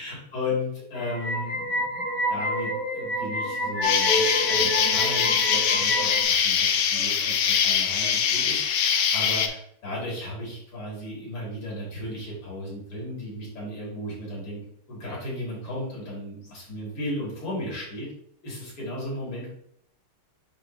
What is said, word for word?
Und, ähm, damit, äh, bin ich so 'n bisschen also, zum anderen, ich glaube auch einfach auch, dass dieses Spiel echt total naheliegend ist. Aber dadurch habe ich quasi immer wieder natürliche Pausen drin, die mich dann irgendwo wo ich mir dann denke und grad wenn jemand kommt und dann was von mir will und vor mir steht, ist es genau so 'n Moment